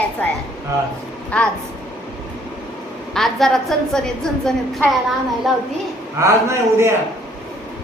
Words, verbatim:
आज आज जरा चणचणीत झणझणीत खायला आणायला होती. आज नाही उद्या.